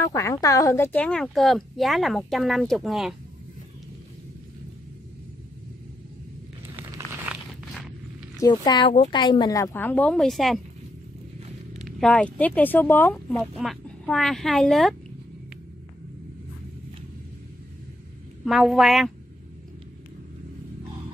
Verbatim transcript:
Khoảng to hơn cái chén ăn cơm, giá là một trăm năm mươi ngàn. Chiều cao của cây mình là khoảng bốn mươi xăng ti mét. Rồi tiếp cây số bốn, một mặt hoa hai lớp, màu vàng,